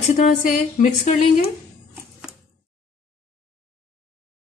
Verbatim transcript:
अच्छी तरह से मिक्स कर लेंगे।